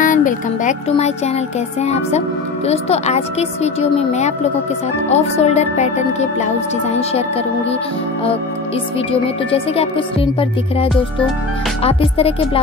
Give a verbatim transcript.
Welcome back to my channel. कैसे हैं आप सब। तो दोस्तों आज के इस वीडियो में मैं आप लोगों के साथ ऑफ शोल्डर पैटर्न के ब्लाउज डिज़ाइन शेयर करूंगी इस वीडियो में। तो जैसे कि आपको स्क्रीन पर दिख रहा है दोस्तों, आप इस तरह के ब्लाउज